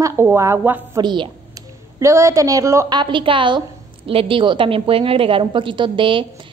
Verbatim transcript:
o agua fría. Luego de tenerlo aplicado, les digo, también pueden agregar un poquito de